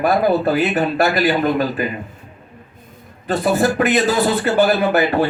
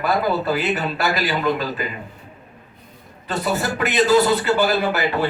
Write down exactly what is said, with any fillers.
बार बार बोलता हूँ, एक घंटा के लिए हम लोग मिलते हैं। जो सबसे प्रिय दोस्त उसके बगल में बैठो,